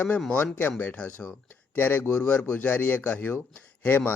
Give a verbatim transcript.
તમે મૌન કેમ બેઠા છો? ત્યારે ગુરુવર પૂજારીએ કહ્યું, હે